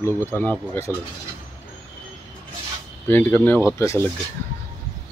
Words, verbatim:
लोग बताना आपको कैसा लगा। पेंट करने में बहुत पैसा लग गए।